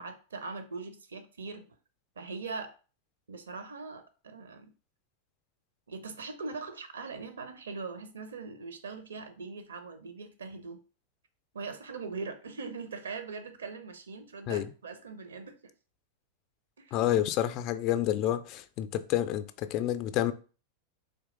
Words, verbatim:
قعدت اعمل بروجكتس فيها كتير. فهي بصراحه هي تستحق انها تاخد حقها لان هي فعلا حلوه، وبحس الناس اللي بيشتغلوا فيها قد ايه بيتعبوا قد ايه بيجتهدوا، وهي اصلا حاجه مبهره. يعني تخيل بجد تكلم ماشين ترد عليك ايوه. بأذكى بني ادم. اه هي بصراحة حاجة جامدة، اللي هو انت بتعمل انت كأنك بتعمل